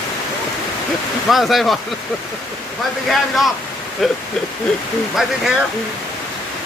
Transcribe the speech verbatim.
มาใส่บอลไปตึกแค่พี่น้องไปตึกแค่